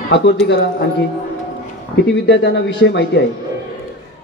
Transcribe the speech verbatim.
हातवरती करा. आणखी किती विद्यार्थ्यांना विषय माहिती आहे?